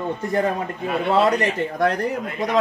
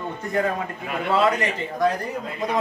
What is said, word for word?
ഒത്തുചേരാൻ വേണ്ടിയിട്ട് ഒരുപാട് ലേറ്റ്, അതായത് മുപ്പത്